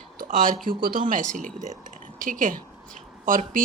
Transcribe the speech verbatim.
तो are Q को तो हम ऐसे लिख देते हैं, ठीक है। और पी